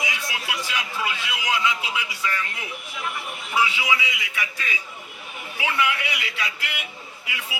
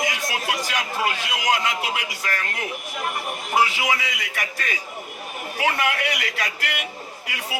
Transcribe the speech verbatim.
Il faut aussi un projet où on a tombé bisango. Projet où on est les catés. On a les catés, il faut